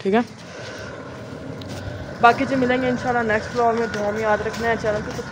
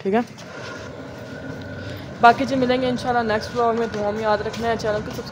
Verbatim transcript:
ठीक है। बाकी से मिलेंगे इंशाल्लाह नेक्स्ट व्लॉग में। दुआ में याद रखना है, चैनल को